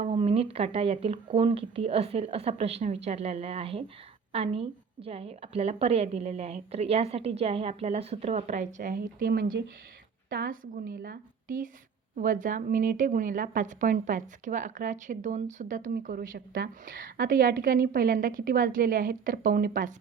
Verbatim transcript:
व मिनिट काटा यातील कोण किती असेल असा प्रश्न विचारलेला आहे आणि जे आहे आपल्याला पर्याय दिलेले आहेत. तर यासाठी जे आहे आपल्याला सूत्र वापरायचे आहे ते म्हणजे तास गुणिला तीस वजा मिनिटे गुणिला पाच पॉईंट पाच किंवा अकरा छेद दोन सुद्धा तुम्ही करू शकता. आता या ठिकाणी पहिल्यांदा किती वाजलेले आहेत तर पावणे पाच.